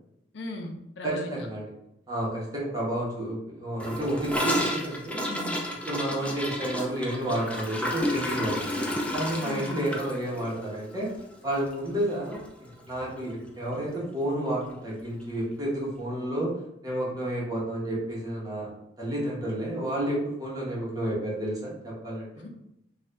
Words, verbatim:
హ్మ్. ఖచ్చితంగా ప్రభావితం. అండి. ఆ! ఖచ్చితంగా ప్రభావం చూపి ఆహ్, అంటే ఉండింది. ఎందుకంటే ఇప్పుడు మనం అంటే ఇన్‌స్టాగ్రామ్‌లో ఇయన్నీ వాడుతున్నాం అని చెప్పేసి తెలిసింది నాకు. కానీ మా ఇంట్లో ఏదో ఏం వాడతారంటే, వాళ్ళు ముందుగా నాకు ఎవరైతే ఫోను వాడటం తగ్గించి ఎప్పుడు ఎందుకు ఫోనులో నిమగ్నం అయిపోతాం అని చెప్పేసిన నా తల్లిదండ్రులే వాళ్ళు ఎప్పుడు ఫోనులో నిమగ్నం అయిపోయారు తెలుసా చెప్పాలంటే?